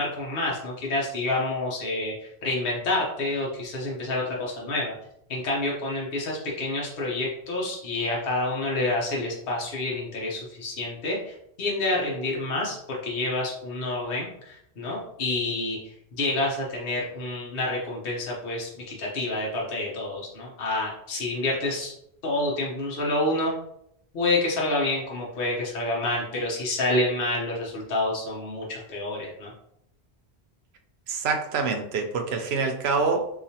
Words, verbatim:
con más, no quieras, digamos, eh, reinventarte o quizás empezar otra cosa nueva. En cambio, cuando empiezas pequeños proyectos y a cada uno le das el espacio y el interés suficiente, tiende a rendir más porque llevas un orden, ¿no? Y llegas a tener un- una recompensa, pues, equitativa de parte de todos, ¿no? A, si inviertes todo tu tiempo en un solo uno, puede que salga bien como puede que salga mal, pero si sale mal, los resultados son mucho peores, ¿no? Exactamente, porque al fin y al cabo